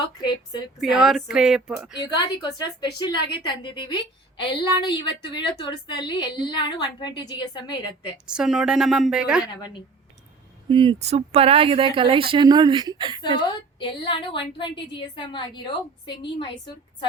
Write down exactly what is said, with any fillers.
Crepe silk pure crepe ಯುಗಾದಿಗೋಸ್ಕರ special ಆಗಿ ತಂದಿದೀವಿ. ಎಲ್ಲಾನು ಇವತ್ತು ವಿಡಿಯೋ ತೋರಿಸ್ದಲ್ಲಿ ಎಲ್ಲಾನು one twenty G S M ಇರುತ್ತೆ. ಸೊ ನೋಡೋಣ ಮ್ಯಾಮ್ ಬೇಗ ಬನ್ನಿ. ಹ್ಮ್ ಸೂಪರ್ ಆಗಿದೆ ಕಲೆಕ್ಷನ್. ಸೊ ಎಲ್ಲಾನು one twenty G S M ಆಗಿರೋ ಸೆಮಿ ಮೈಸೂರ್